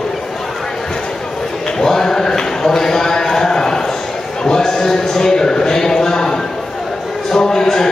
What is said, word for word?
one hundred forty-five pounds, Weston Taylor, Maple Mountain. Tony